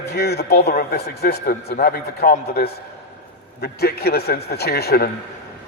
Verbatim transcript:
view the bother of this existence and having to come to this ridiculous institution and